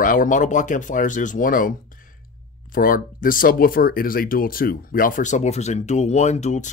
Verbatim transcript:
For our monoblock amplifiers, it is one ohm. For our this subwoofer, it is a dual two. We offer subwoofers in dual one, dual two.